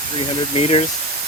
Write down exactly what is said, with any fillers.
three hundred meters.